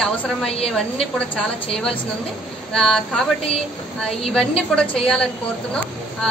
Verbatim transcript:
అవసరమయ్యేవన్నీ కూడా చాలా చేయవలసి ఉంది. కాబట్టి ఇవన్నీ కూడా చేయాలని కోరుతున్నాం.